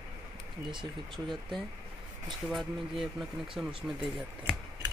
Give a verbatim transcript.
जैसे फिक्स हो जाते हैं उसके बाद में ये अपना कनेक्शन उसमें दे जाते हैं।